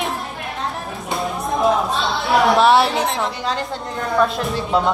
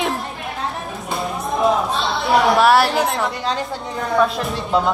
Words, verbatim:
Bye. So, Naking sa New York Fashion Week ba?